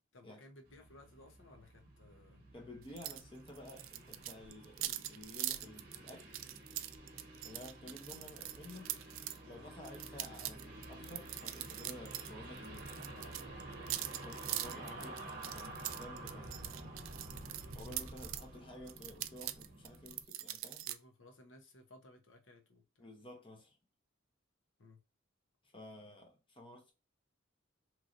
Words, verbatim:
طب يعني كانت بتبيع في الوقت ده اصلا ولا كانت كانت بتبيع؟ بس انت بقى انت بتاع اللي بيجيب لك الاكل ولا تجيب جمله منه لو دخل عليك ساعه او اكتر فانت كده بقول لك هو مثلا تحط الحاجه وتقف مش عارف ايه يعني فاهم خلاص الناس فطرت واكلت بالظبط مثلا ف فما